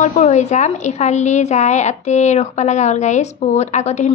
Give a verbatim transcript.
অল্প ৰৈ যাম ইফালি যায় আতে ৰখবা লাগা হল গাইস বহুত আগতে